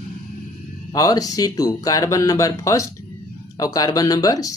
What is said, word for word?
और सी to carbon number first और carbon number